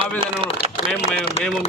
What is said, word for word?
ఆవేదనను మేము మేము